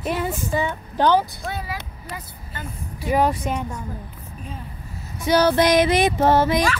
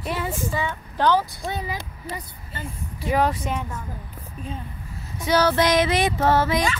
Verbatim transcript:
And step. Don't. Wait, let, let's um, throw sand on me. Yeah. So baby, pull me